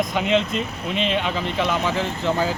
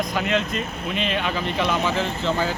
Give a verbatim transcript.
সানিয়ালজি উনি আগামীকাল আমাদের জামায়াত